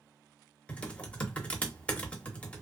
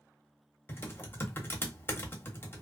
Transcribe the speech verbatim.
(no speech)